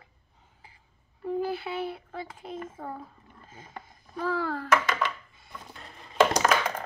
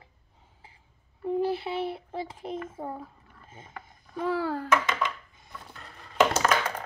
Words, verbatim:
Ini hai ko. Ma.